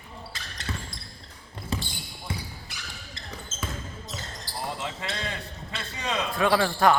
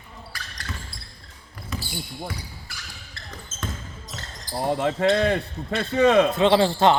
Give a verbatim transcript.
아, 나이스 패스. 굿 패스. 들어가면 좋다.